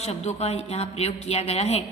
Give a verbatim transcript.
शब्दों का यहाँ प्रयोग किया गया है।